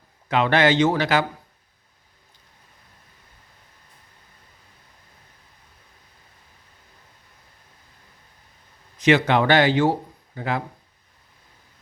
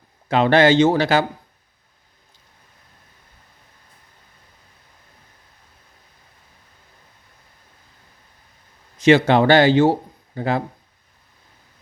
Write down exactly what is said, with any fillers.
เก่าได้อายุนะครับเชือกเก่าได้อายุนะครับ